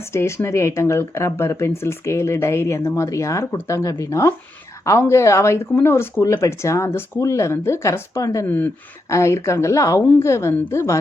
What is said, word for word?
Stationery ஐட்டங்கள், rubber, pencil, scale, diary அந்த மாதிரி யார் கொடுத்தாங்க அப்படின்னா, அவங்க அவள் இதுக்கு முன்னே ஒரு ஸ்கூலில் படித்தான். அந்த ஸ்கூலில் வந்து கரஸ்பாண்டன் இருக்காங்கல்ல, அவங்க வந்து